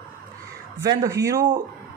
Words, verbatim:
When the hero